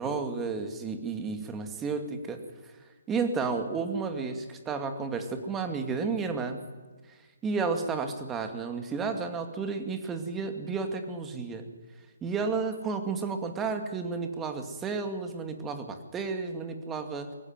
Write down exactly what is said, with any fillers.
drogas e, e, e farmacêutica. E então, houve uma vez que estava à conversa com uma amiga da minha irmã e ela estava a estudar na universidade, já na altura, e fazia biotecnologia. E ela começou-me a contar que manipulava células, manipulava bactérias, manipulava